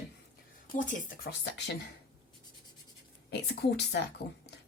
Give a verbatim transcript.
What is the cross section? It's a quarter circle.